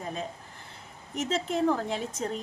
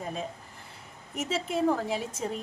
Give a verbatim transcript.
ഇതൊക്കെ എന്ന് പറഞ്ഞാൽ ചെറിയ